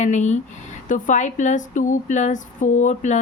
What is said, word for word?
नहीं, तो five plus two plus four plus